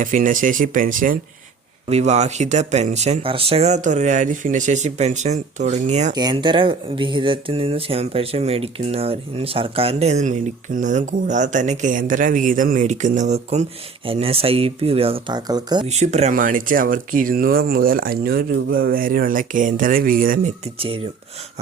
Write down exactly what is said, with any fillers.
ഭിന്നശേഷി പെൻഷൻ, വിവാഹിത പെൻഷൻ, കർഷക തൊഴിലാളി ഭിന്നശേഷി പെൻഷൻ തുടങ്ങിയ കേന്ദ്ര വിഹിതത്തിൽ നിന്ന് ക്ഷേമ പെൻഷൻ മേടിക്കുന്നവർ സർക്കാരിൻ്റെ നിന്ന് മേടിക്കുന്നതും കൂടാതെ തന്നെ കേന്ദ്ര വിഹിതം മേടിക്കുന്നവർക്കും എൻ എസ് ഐ പി ഉപയോക്താക്കൾക്ക് വിഷു പ്രമാണിച്ച് അവർക്ക് ഇരുന്നൂറ് മുതൽ അഞ്ഞൂറ് രൂപ വരെയുള്ള കേന്ദ്ര വിഹിതം എത്തിച്ചേരും.